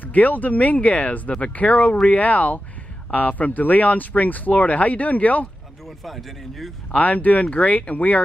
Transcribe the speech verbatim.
Gil Dominguez, the Vaquero Real uh, from De Leon Springs, Florida. How you doing, Gil? I'm doing fine, Denny, and you? I'm doing great, and we are